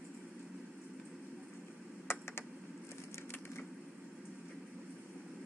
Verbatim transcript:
(no speech)